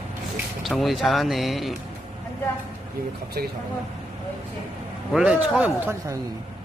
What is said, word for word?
장군이 잘하네. 앉아. 이거 왜 갑자기 잘하냐? 원래 처음에 못하지 당연히.